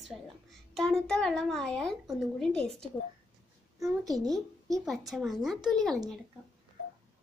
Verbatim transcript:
വെള്ളം. തണുത്ത വെള്ളമായാൽ ഒന്നും കൂടി ടേസ്റ്റ് കൂടും. നമുക്കിനി ഈ പച്ചമാങ്ങ തൊലി കളഞ്ഞെടുക്കാം.